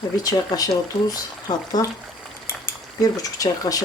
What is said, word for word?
Bir çay kaşığı tuz, hatta bir buçuk çay kaşığı